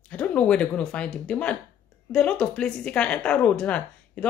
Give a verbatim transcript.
I don't know where they're going to find him. The man, there are a lot of places he can enter road now. You don't